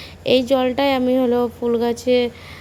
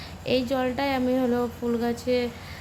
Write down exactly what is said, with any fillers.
এই জলটাই আমি হলো ফুল গাছে